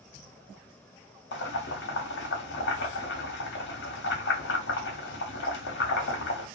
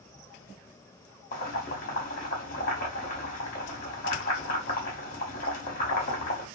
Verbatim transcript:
(no speech)